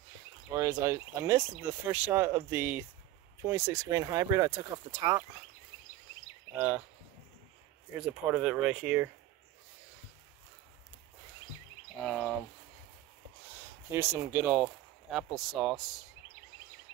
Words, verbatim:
Whereas I, I missed the first shot of the twenty-six grain hybrid. I took off the top. Uh, here's a part of it right here. Um, here's some good old applesauce.